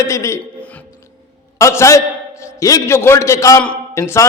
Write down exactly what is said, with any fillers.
थी। और साहब एक जो गोल्ड के काम इंसान